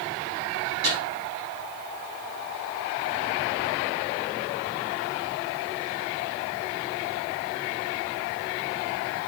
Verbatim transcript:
(no speech)